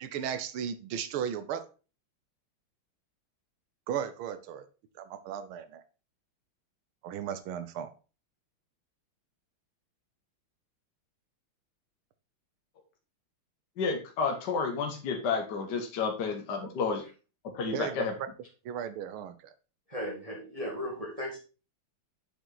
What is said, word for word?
you can actually destroy your brother. Go ahead, go ahead, Tori. I'm up I'm laying there. Oh, he must be on the phone. Yeah, uh, Tori, once you get back, bro, just jump in, unemploy. Okay, you back ahead. You're right there. Oh, okay. Hey, hey, yeah, real quick. Thanks.